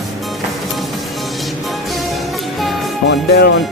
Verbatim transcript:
Model